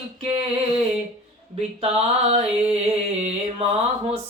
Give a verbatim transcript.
के बिताए माहों